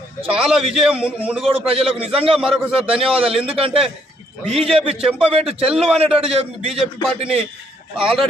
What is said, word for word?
చాలా విజయం మునుగోడు ప్రజలకు నిజంగా మరొకసారి ధన్యవాదాలు. ఎందుకంటే బీజేపీ చెంపబెట్టు చెల్లు అనేటట్టు బీజేపీ పార్టీని ఆల్రెడీ